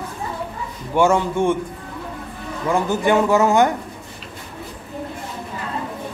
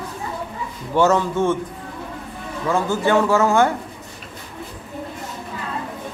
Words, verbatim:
গরম দুধ, গরম দুধ যেমন গরম হয়